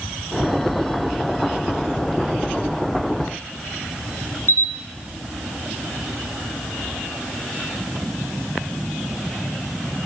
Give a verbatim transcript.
(no speech)